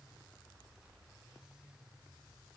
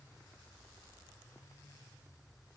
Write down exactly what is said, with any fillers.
(no speech)